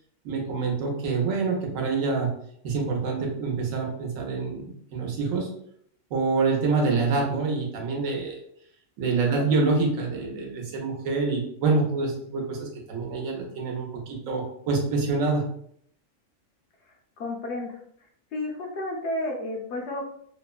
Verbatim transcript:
me comentó que, bueno, que para ella es importante empezar a pensar en en los hijos por el tema de la edad, ¿no? Y también de de la edad biológica de de de ser mujer y, bueno, todo ese tipo de cosas que también a ella la tienen un poquito, pues, presionada. Comprendo. Sí, justamente, eh, por eso